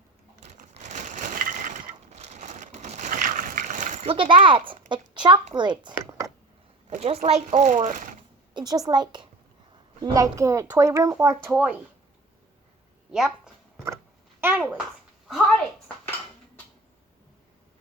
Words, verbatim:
Look at that, a chocolate. Just like, or it's just like, like a toy room or toy. Yep. Anyways, got it.